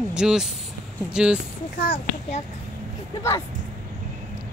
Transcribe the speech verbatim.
Jus, jus. Lepas.